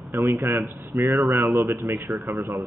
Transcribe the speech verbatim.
and we can kind of smear it around a little bit to make sure it covers all the